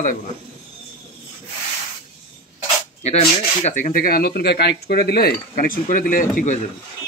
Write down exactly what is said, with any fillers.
এটা এমনি ঠিক আছে, এখান থেকে নতুন করে কানেক্ট করে দিলে কানেকশন করে দিলে ঠিক হয়ে যাবে।